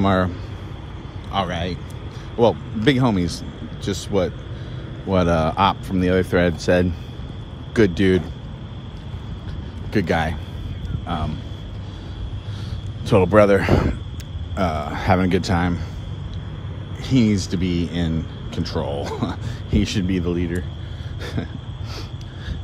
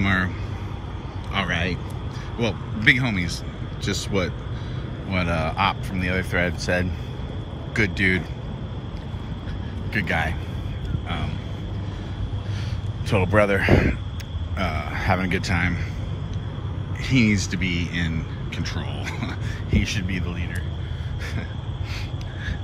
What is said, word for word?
are all right. Well, big homies, just what what uh, Op from the other thread said. Good dude, good guy, um, total brother, uh, having a good time. He needs to be in control. He should be the leader.